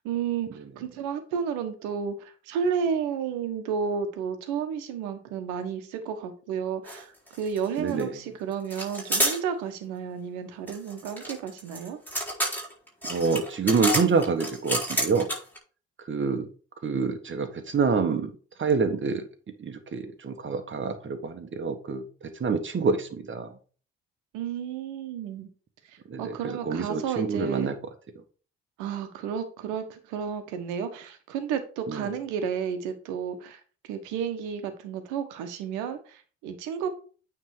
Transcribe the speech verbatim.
음 그치만 한편으로는 또 설레임도 또 처음이신 만큼 많이 있을 것 같고요. 그 여행은 네네. 혹시 그러면 좀 혼자 가시나요? 아니면 다른 분과 함께 가시나요? 어 지금은 혼자 가게 될 것 같은데요. 그 그 제가 베트남, 타일랜드 이 이렇게 좀 가 가 가려고 하는데요. 그 베트남에 친구가 있습니다. 음. 아 네네. 그래서 그러면 거기서 가서 친구를 이제 만날 것 같아요. 아 그렇 그렇 그렇겠네요. 근데 또 네네. 가는 길에 이제 또 그 비행기 같은 거 타고 가시면 이 친구